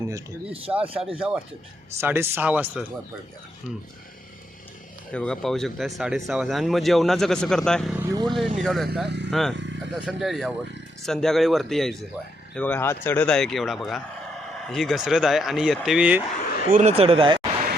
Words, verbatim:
सहा साडेसहा वाजता साडेसहा वाजता हे बघा पाहू शकताय साडेसहा वाजता. आणि मग जेवणाचं कसं करताय? जेवण निघालो आता हां आता संध्याकाळी यावर संध्याकाळी वरती यायचं. हे बघा हा चढत आहे केवढा बघा ही घसरत आहे आणि येते पूर्ण चढत आहे.